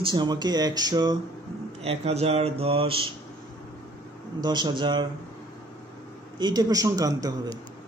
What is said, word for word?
আমাকে একশো, এক হাজার, দশ, দশ হাজার এই টাইপের সংখ্যা আনতে হবে।